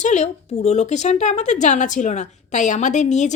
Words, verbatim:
চলেও পুরো লোকেশনটা আমাদের জানা ছিল না, তাই আমাদের নিয়ে